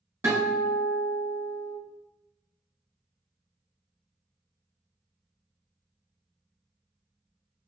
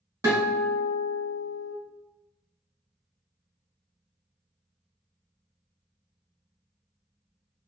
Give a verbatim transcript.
(no speech)